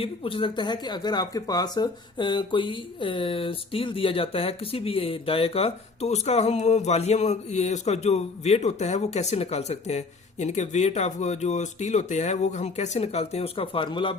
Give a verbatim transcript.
ये भी पूछा सकता है कि अगर आपके पास कोई स्टील दिया जाता है किसी भी डाई का, तो उसका हम वॉल्यूम, ये उसका जो वेट होता है वो कैसे निकाल सकते हैं, यानी कि वेट ऑफ जो स्टील होते हैं वो हम कैसे निकालते हैं, उसका फार्मूला